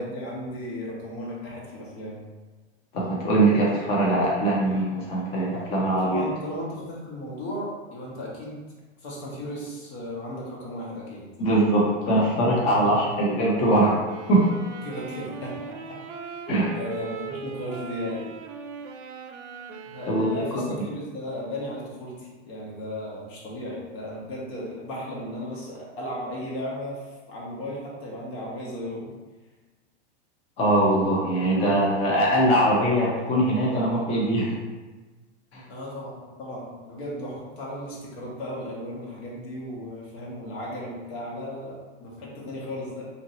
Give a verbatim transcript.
ممكن عندي رقم واحد من ناحية الأفلام. طب ما تقول لي كده بتتفرج على افلام مين مثلا في الافلام العربي؟ طبعا طالما انت فتحت الموضوع يبقى انت اكيد فاست اند فيوريوس عندك رقم واحد اكيد. بالظبط، انا اتفرجت على العشر اجزاء بتوعه. كده كده يعني مفيش نقاش دي يعني. والله فاست اند كنت فيوريوس ده باني عليه طفولتي يعني، ده مش طبيعي، ده بجد بحلم ان انا بس العب اي لعبة في- على الموبايل حتى يبقى عندي عربية زيهم. اه والله يعني ده اقل عربيه هتكون هناك انا موافق بيها. اه طبعا طبعا بجد، واحط على الاستيكرات بقى والالوان والحاجات دي وفاهم والعجل وبتاع، لا لا لا ده في حتة تاني خالص ده.